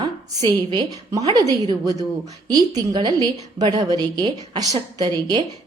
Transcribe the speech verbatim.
ಸೇವೆ ಮಾಡದೇ ಇರುವುದು. ಈ ತಿಂಗಳಲ್ಲಿ ಬಡವರಿಗೆ, ಅಶಕ್ತರಿಗೆ